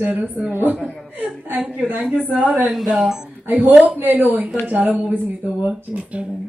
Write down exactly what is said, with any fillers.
So thank you, thank you, sir, and uh, I hope nenu inka chala movies meeto work chestanu.